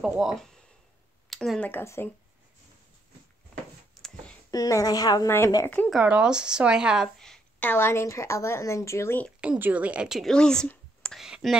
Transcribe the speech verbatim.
a wall. And then like a thing. And then I have my American Girl dolls. So I have Ella, I named her Ella, and then Julie and Julie. I have two Julies. And then